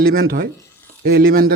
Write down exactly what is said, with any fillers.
element হয় এই elemental